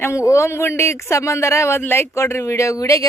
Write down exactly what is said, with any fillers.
ನಮ್ಗೆ ಓಮ್ ಗುಂಡಿ ಸಂಬಂಧರ ಒಂದು ಲೈಕ್ ಕೊಡ್ರಿ ವಿಡಿಯೋ ವಿಡಿಯೋಗೆ